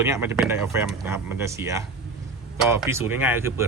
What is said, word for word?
ตัวนี้มันจะเป็นไดอะแฟรมนะครับมันจะเสียก็พิสูจน์ง่ายๆก็คือเปิด